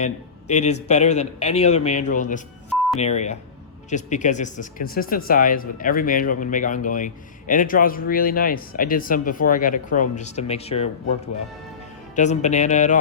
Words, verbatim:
And it is better than any other mandrel in this area, just because it's this consistent size with every mandrel I'm going to make ongoing, and it draws really nice. I did some before I got it chrome just to make sure it worked well. It doesn't banana at all.